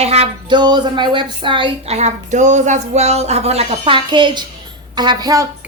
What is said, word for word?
I have those on my website. I have those as well. I have like a package. I have health